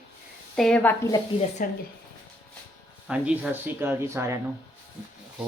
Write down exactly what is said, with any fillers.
ਤੇ ਬਾਕੀ ਲੱਕੀ ਦੱਸਣਗੇ। ਹਾਂਜੀ, ਸਤਿ ਸ਼੍ਰੀ ਅਕਾਲ ਜੀ ਸਾਰਿਆਂ ਨੂੰ।